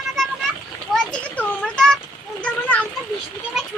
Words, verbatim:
বলছি কি তোমরা তো যেমন আমটা বিশ লিটার